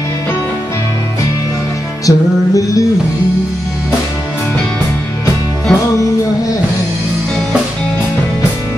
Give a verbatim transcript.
Turn me loose from your hand.